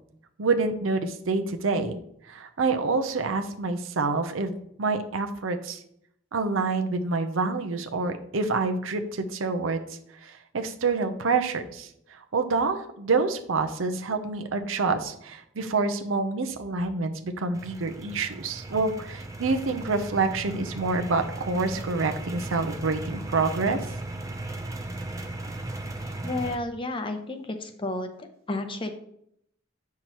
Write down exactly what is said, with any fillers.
wouldn't notice day to day. I also ask myself if my efforts align with my values or if I've drifted towards external pressures. Although those pauses help me adjust before small misalignments become bigger issues. Well, do you think reflection is more about course correcting, celebrating progress? Well, yeah, I think it's both. Actually,